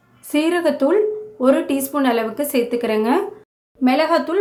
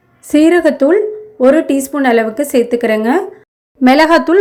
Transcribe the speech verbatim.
சீரகத்தூள் ஒரு டீஸ்பூன் அளவுக்கு சேர்த்துக்கிறேங்க. மிளகாத்தூள்